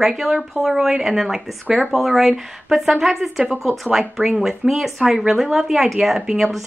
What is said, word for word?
regular Polaroid and then like the square Polaroid, but sometimes it's difficult to like bring with me. So I really love the idea of being able to